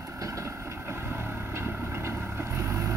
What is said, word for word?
(no speech)